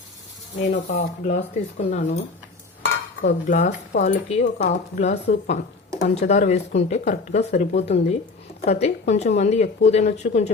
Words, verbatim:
నేను ఒక half glass తీసుకున్నాను. ఒక గ్లాస్ పాలకి ఒక హాఫ్ గ్లాసు పంచదార వేసుకుంటే కరెక్ట్గా సరిపోతుంది. కాకపోతే కొంచెం మంది ఎక్కువ తినొచ్చు, కొంచెం